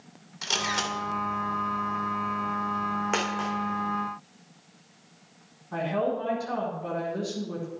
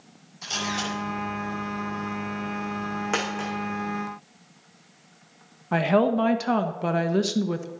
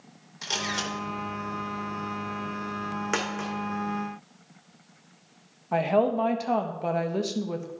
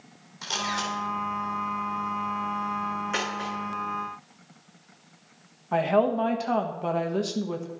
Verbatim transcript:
I held my tongue, but I listened with